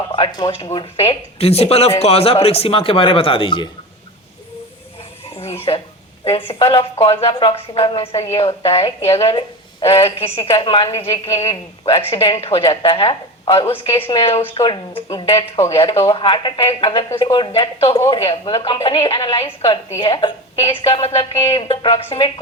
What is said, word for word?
utmost good faith. Principle of कॉजा Proxima के बारे में बता दीजिए। जी सर, प्रिंसिपल ऑफ कॉजा प्रोक्सिमा में सर ये होता है कि अगर आ, किसी का मान लीजिए कि एक्सीडेंट हो जाता है और उस केस में उसको डेथ हो गया, तो हार्ट अटैक मतलब उसको डेथ तो हो गया, मतलब कंपनी एनालाइज करती है कि इसका मतलब कि प्रोक्सीमेट